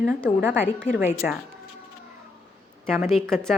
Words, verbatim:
ना तेवढा बारीक फिरवायचा. त्यामध्ये एक कच्चा